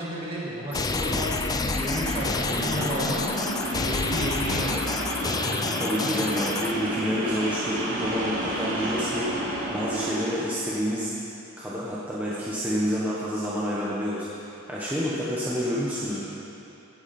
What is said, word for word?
Bazı şeylere istediğimiz kadar, hatta belki istediğimizden daha fazla zaman ayırabiliyoruz. Yani şeyi mutlaka sen de görmüşsünüz.